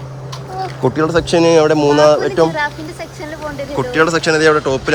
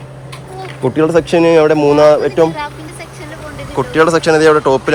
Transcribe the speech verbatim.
കുട്ടികളുടെ സെക്ഷന് അവിടെ മൂന്നാ ഏറ്റവും കുട്ടികളുടെ സെക്ഷൻ അവിടെ ടോപ്പിൽ